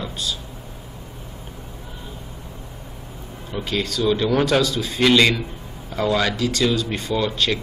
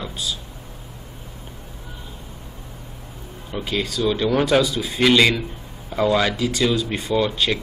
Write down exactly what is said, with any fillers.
out. Okay, so they want us to fill in our details before checking.